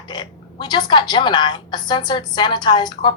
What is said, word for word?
We just got Gemini, a censored, sanitized corporate